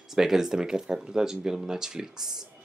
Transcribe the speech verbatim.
Espero que eles também querem ficar grudadinho vendo no Netflix.